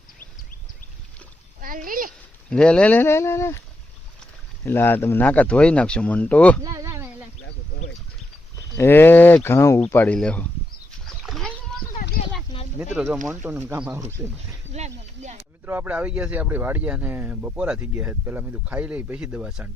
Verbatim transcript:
લે લે લે લે લે લે એટલે તમે નાકા ધોઈ નાખશો મંટુ એ ઘઉં ઉપાડી લેવો મિત્રો. જો મોન્ટુનું કામ આવું છે મિત્રો. આપણે આવી ગયા છીએ આપણી વાડીએ અને બપોરા થઈ ગયા છે. પેલા મેં ખાઈ લઈ પછી દવા છાંટ.